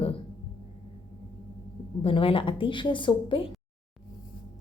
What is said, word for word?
बनवायला अतिशय सोपे